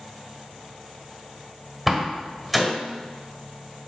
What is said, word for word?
(no speech)